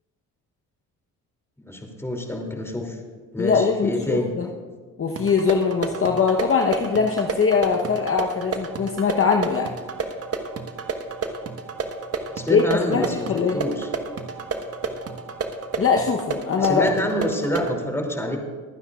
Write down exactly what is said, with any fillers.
ما شفتوش ده، ممكن اشوف. لا ماشي، في لازم ايه تشوف تاني؟ ده. وفي ظلم المصطبة طبعا، اكيد لام شمسية فرقع، فلازم تكون سمعت عنه يعني. سمعت ليه ما عنه سمعتش؟ بس ما خلي بالك. شفتوش. لا شوفوا انا سمعت رأيي. عنه بس لا، ما اتفرجتش عليه.